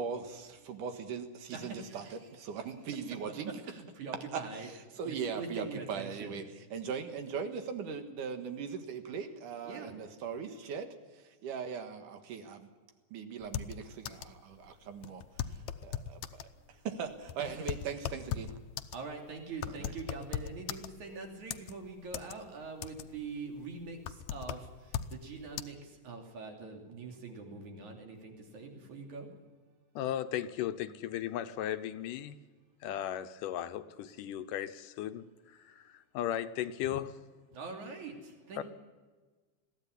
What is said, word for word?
Fourth football season season just started, so I'm busy watching. Preoccupied. So yeah, preoccupied anyway. Enjoying enjoying the, some of the, the, the music that you played uh, yeah. and the stories shared. Yeah, yeah. Okay. Um, maybe like maybe next week I'll, I'll come more. Uh, but alright. Anyway, thanks, thanks again. All right, thank you, thank you, Galvin. Anything to say, Nazri, before we go out uh, with the remix of the Gina mix of uh, the new single Moving On? Anything to say before you go? Uh, thank you, thank you very much for having me. Uh, so I hope to see you guys soon. All right, thank you. All right, thank you.